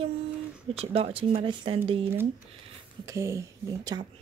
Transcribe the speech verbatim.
chị đọ trên mà đây standy nữa ok dừng chọc